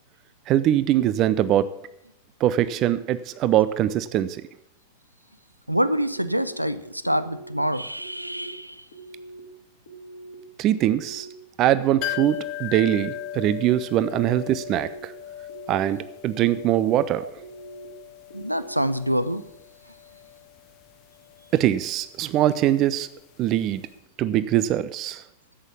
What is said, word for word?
Healthy eating isn't about perfection, it's about consistency. What do you suggest I start with tomorrow? Three things: add one fruit daily, reduce one unhealthy snack, and drink more water. That sounds doable. It is small changes lead to big results.